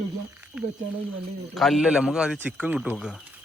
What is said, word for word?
കല്ലല്ല, നമുക്ക് ആദ്യം ചിക്കൻ കിട്ടും നോക്കുക.